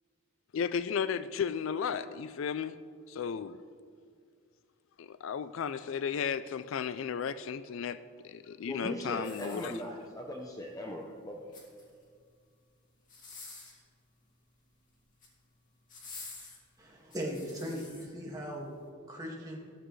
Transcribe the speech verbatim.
Yeah, because you know that the children a lot, you feel me? So I would kind of say they had some kind of interactions in that, you well, know, you time. I thought you said Emma. Hey, Tony, you see how Christian